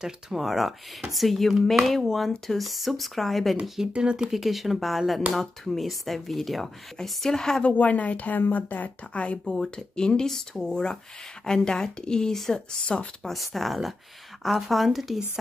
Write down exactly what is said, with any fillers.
tomorrow. So you may want to subscribe and hit the notification bell not to miss that video. I still have one item that I bought in this store, and that is soft pastel. I found this